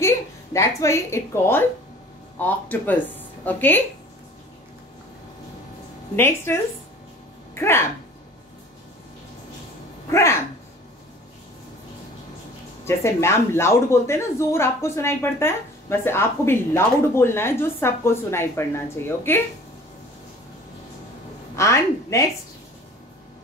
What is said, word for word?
Okay, that's why it called octopus. Okay. Next is crab. Crab. जैसे ma'am loud बोलते हैं ना, जोर आपको सुनाई पड़ता है, वैसे आपको भी लाउड बोलना है जो सबको सुनाई पड़ना चाहिए. ओके. And next